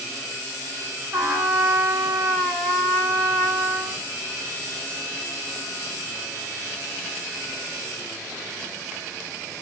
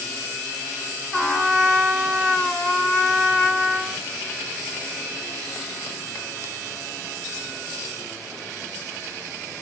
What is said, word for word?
(no speech)